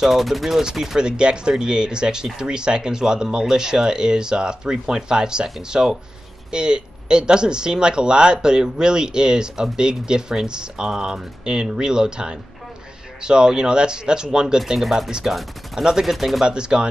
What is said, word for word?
So the reload speed for the G E C thirty-eight is actually three seconds, while the Militia is uh, three point five seconds. So it it doesn't seem like a lot, but it really is a big difference um, in reload time. So you know that's that's one good thing about this gun. Another good thing about this gun